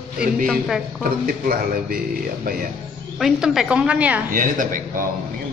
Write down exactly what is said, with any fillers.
Ini lebih tertib lah, lebih apa ya? Oh ini tempekong kan ya? Iya ini tempekong. Ini